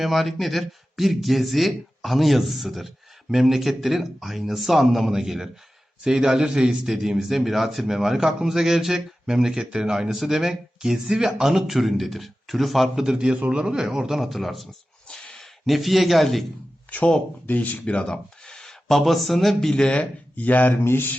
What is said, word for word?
Memarlik nedir? Bir gezi anı yazısıdır. Memleketlerin aynası anlamına gelir. Seyyid Ali Reis dediğimizde Miratil Memarlik aklımıza gelecek. Memleketlerin aynası demek gezi ve anı türündedir. Türü farklıdır diye sorular oluyor ya, oradan hatırlarsınız. Nefi'ye geldik. Çok değişik bir adam. Babasını bile yermiş,